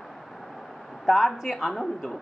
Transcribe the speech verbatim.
তার যে আনন্দ